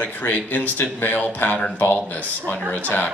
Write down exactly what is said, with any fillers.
create instant male pattern baldness on your attack.